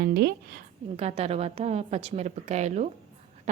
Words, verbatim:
అండి. ఇంకా తర్వాత పచ్చిమిరపకాయలు,